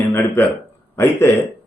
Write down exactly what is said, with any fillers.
నడిపారు. అయితే